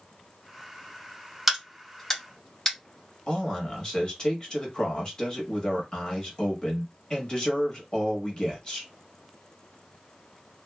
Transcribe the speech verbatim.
All on us as takes to the cross does it with our eyes open and deserves all we get.